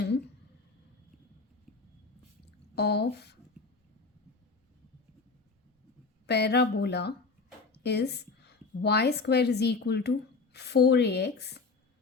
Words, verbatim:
of parabola is y square is equal to four a x